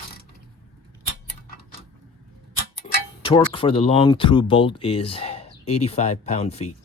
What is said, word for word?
Torque for the long through bolt is eighty-five pound-feet.